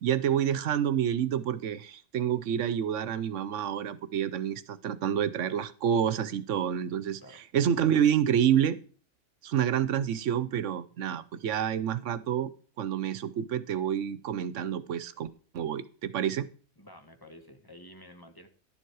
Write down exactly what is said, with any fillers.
Ya te voy dejando, Miguelito, porque tengo que ir a ayudar a mi mamá ahora, porque ella también está tratando de traer las cosas y todo, ¿no? Entonces, es un cambio de vida increíble, es una gran transición, pero nada, pues ya en más rato, cuando me desocupe, te voy comentando pues cómo, cómo voy. ¿Te parece? Va, me parece. Ahí me mantienes